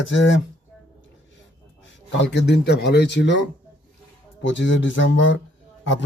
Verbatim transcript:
আছে কালকের দিনটা ভালোই ছিল পঁচিশে ডিসেম্বর।